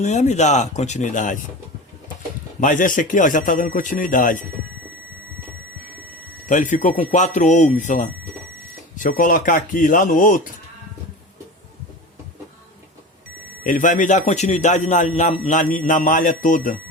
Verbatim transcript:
Não ia me dar continuidade. Mas esse aqui, ó, já tá dando continuidade. Então ele ficou com quatro ohms lá. Se eu colocar aqui lá no outro, ele vai me dar continuidade na, na, na, na malha toda.